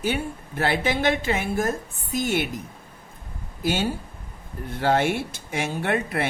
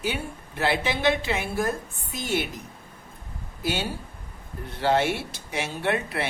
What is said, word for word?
In right angle triangle C A D, in right angle triangle